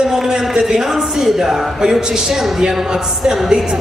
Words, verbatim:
Monumentet vid hans sida har gjort sig känd genom att ständigt